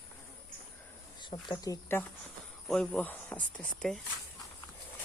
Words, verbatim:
সবটা ঠিকঠাক হইব আস্তে আস্তে।